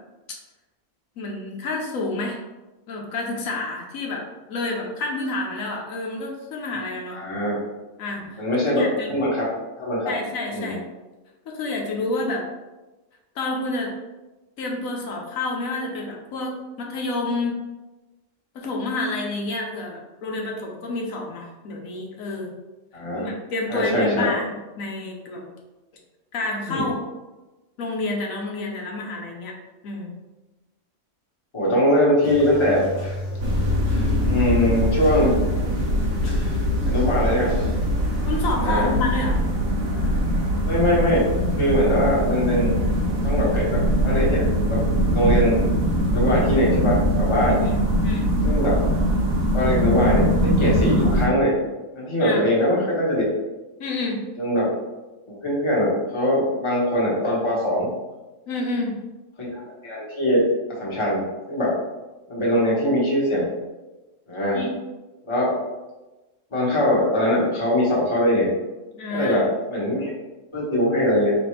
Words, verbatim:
เหมือนขั้นสูงไหมเออการศึกษาที่แบบเลยแบบขั้นพื้นฐานไปแล้วอ่ะเออมันก็ขึ้นมหาลัยอ่เนาะาอ่ะมันไม่ใช่แบบอยากจะรู้ต้องบังคับต้องบังใช่คับใช่ใช่อืมก็คืออยากจะรู้ว่าแบบตอนคุณจะเตรียมตัวสอบเข้าไม่ว่าจะเป็นแบบพวกมัธยมประถมมหาลัยอะไรเงี้ยเผื่อแบบโรงเรียนประถมก็มีสอบเนาะเดี๋ยวนี้เอออ่าคุณแบบเตรียมตัวยังใช่ใช่ใช่ไงบ้างในแบบการเข้าอืมโรงเรียนแต่ละโรงเรียนแต่ละมหาลัยเงี้ยอืมโหต้องเริ่มที่ตั้งแต่อืมช่วงอนุบาลเลยเนี่ยคุณสอบเข้าอนุบาลอ่าด้วยเหรอไม่ไม่ไม่คือเหมือนว่ามันเป็นต้องแบบเป็นแบบอะไรเนี่ยแบบโรงเรียนอนุบาลที่หนึ่งใช่ป่ะแบบว่าอืมซึ่งแบบตอนอนุบาลเนี่ยได้เกรดสี่ทุกครั้งเลยทั้งที่แบบตัวเองอ่าก็ไม่ค่อยตั้งใจเรียนอืมอืมจนแบบเพื่อนๆแบบเขาบางคนอ่ะตอนปสอง อืมอืมเขาย้ายมาเรียนที่อัสสัมชัญซึ่งแบบมันเป็นโรงเรียนที่มีชื่อเสียงอ่าอืมแล้วตอนเข้าอะตอนนั้นอะเขามีสอบเข้าด้วยไงอ่ก็เลยแบบาเหมือนมีเพื่อนติวให้อะไรเงี้ย